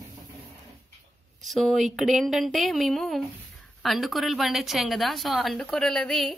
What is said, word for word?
so ఇక్కడ ఏంటంటే మేము అండుకూరలు పండించాం కదా, సో అండుకూరలు అది